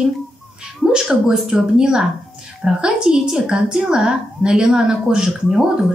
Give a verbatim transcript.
Мышка гостю обняла. «Проходите, как дела?» Налила на коржик меду,